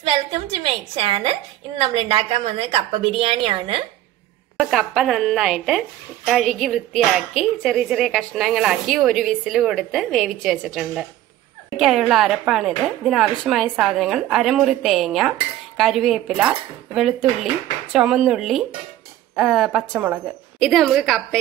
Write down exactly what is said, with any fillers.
Welcome to my channel. In നമ്മൾ ഉണ്ടാക്കാൻ പോകുന്നത് കപ്പ ബിരിയാണിയാണ്. കപ്പ നന്നായിട്ട് കഴുകി വൃത്തിയാക്കി ചെറിയ ചെറിയ കഷ്ണങ്ങളാക്കി ഒരു വിസിൽ കൊടുത്ത് വേവിച്ച് വെച്ചിട്ടുണ്ട്. ഇതിനായുള്ള അരപ്പാണിത്. ഇതിനാവശ്യമായ സാധനങ്ങൾ അരമുറി തേങ്ങ, കറിവേപ്പില, വെളുത്തുള്ളി, ചുമന്നുള്ളി, പച്ചമുളക്. ഇത് നമുക്ക് കപ്പ